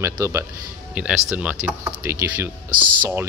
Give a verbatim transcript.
metal, but in Aston Martin they give you a solid